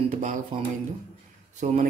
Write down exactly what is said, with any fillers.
ఎంత బాగా ఫామ్ అయిందో. సో మనకి